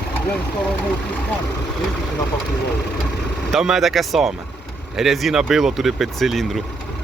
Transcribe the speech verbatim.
Я сторону піскан, тільки напакував. Та в мене таке саме. Резина било туди під циліндру.